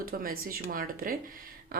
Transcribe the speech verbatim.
ಅಥವಾ ಮೆಸೇಜ್ ಮಾಡಿದ್ರೆ